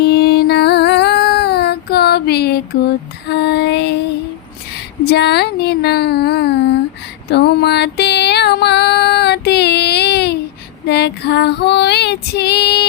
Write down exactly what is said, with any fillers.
না কবে কোথায়, জানি না তোমাতে আমাতে দেখা হয়েছে।